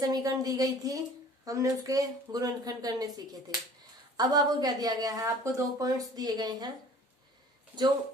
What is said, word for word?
समीकरण दी गई थी, हमने उसके गुणनखंड करने सीखे थे। अब आपको क्या दिया गया है, आपको दो पॉइंट्स दिए गए हैं जो